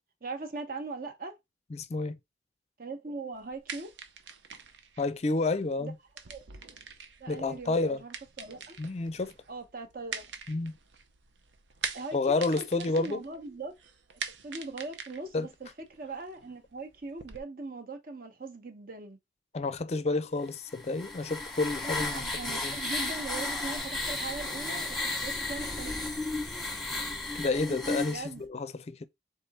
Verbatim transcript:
مش عارفة سمعت عنه ولا لأ. اسمه ايه؟ كان اسمه هاي كيو. هاي كيو، ده ايوه. ده بتاع انمي رياضي، مش الطايره. عارفة شفته ولا لأ. مم، شفته. اه بتاع الطايرة. مم. هاي هو كيو غيروا نفس الاستوديو نفس برضو. الموضوع بالظبط. الاستوديو اتغير في النص، تصدق بس الفكرة بقى ان في هاي كيو بجد الموضوع كان ملحوظ جدا. انا ما خدتش بالي خالص، تصدقي انا شفت كل حاجه من كان ملحوظ التلفزيون. جدا لدرجة ان انا فتحت الحلقة الأولى كنت لسه فيها مستنية. ده ايه ده ده انهي بجد. سيزون اللي حصل فيه كده؟